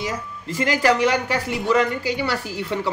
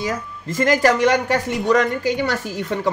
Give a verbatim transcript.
ya. Di sini camilan khas liburan ini kayaknya masih event kemarin.